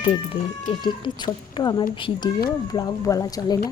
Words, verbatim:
দেখবে এটি একটি ছোট্ট আমার ভিডিও ব্লগ বলা চলে না।